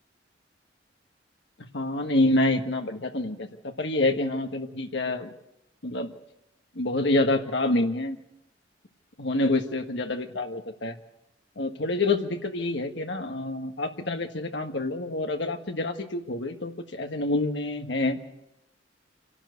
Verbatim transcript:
हाँ नहीं, मैं इतना बढ़िया तो नहीं कह सकता, पर ये है कि हाँ चलो ठीक है, मतलब बहुत ही ज़्यादा खराब नहीं है। होने को इससे ज़्यादा भी खराब हो सकता है। अ, थोड़ी सी बस दिक्कत यही है कि ना, अ, आप कितना भी अच्छे से काम कर लो, और अगर आपसे जरा सी चूक हो गई तो कुछ ऐसे नमूने हैं